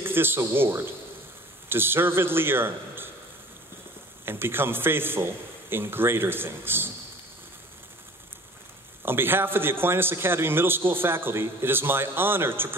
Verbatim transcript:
this award, deservedly earned, and become faithful in greater things. On behalf of the Aquinas Academy Middle School faculty, it is my honor to